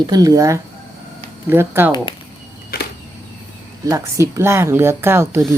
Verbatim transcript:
เพิ่นเหลือเหลือเก้าหลักสิบล่างเหลือเก้าตัวเดียว